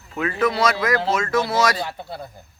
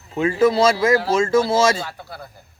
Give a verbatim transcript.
ફૂલ two મોજ ભાઈ, ફૂલ two મોજ. વાતો કરે છે.